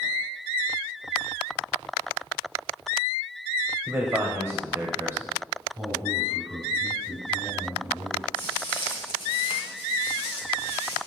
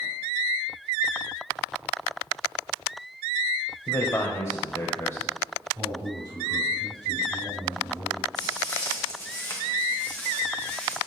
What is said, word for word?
You made five uses of third person. Oh, who was the person?